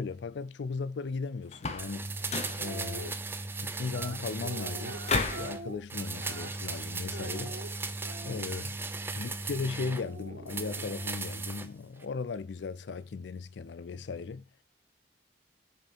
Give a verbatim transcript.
öyle. Fakat çok uzaklara gidemiyorsun. Yani e, gittiğin zaman kalman lazım. Bir arkadaşımla oynaması lazım vesaire. E, bir kere şeye geldim. Aliya tarafına geldim. Oralar güzel, sakin, deniz kenarı vesaire.